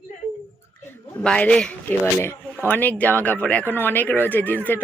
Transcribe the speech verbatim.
বাইরে কি বলে অনেক জামা কাপড় এখনো অনেক রয়েছে জিন্সের